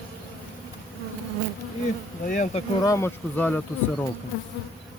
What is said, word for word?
І даємо таку рамочку заляту сиропом.